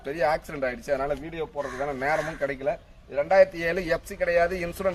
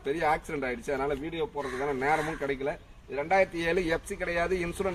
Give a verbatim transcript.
பெரிய ஆக்சிடென்ட் ஆயிடுச்சு. அதனால வீடியோ போடுறதுக்கான நேரமும் கிடைக்கல. ரெண்டாயிரத்தி ஏழு எஃப்சி கிடையாது, இன்சூரன்ஸ்